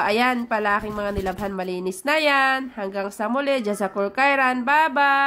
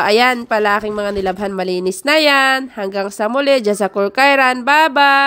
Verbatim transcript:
Ayan pala aking mga nilabhan, malinis na yan. Hanggang sa muli, Jazakur Khairan, bye-bye!